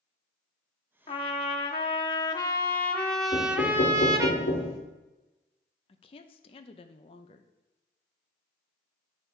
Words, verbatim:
I can't stand it any longer.